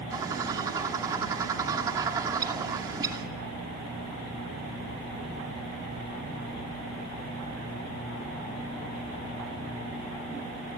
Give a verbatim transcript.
(no speech)